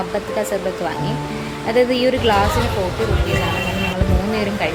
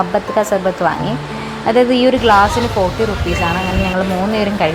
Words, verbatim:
മുഹബ്ബത്ത് കാ സർബത്ത് വാങ്ങി. അതായത് ഈ ഒരു ഗ്ലാസ്സിന് ഫോർട്ടി റുപ്പീസാണ്. അങ്ങനെ ഞങ്ങൾ മൂന്ന് പേരും കഴിച്ചു.